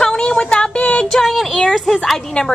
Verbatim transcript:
Pony with the big giant ears. His I D number